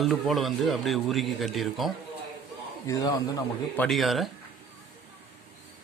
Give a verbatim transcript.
கல்லு போல் வந்து அப்படியே உருகி கட்டியிருக்கோம். இதுதான் வந்து நமக்கு படிகார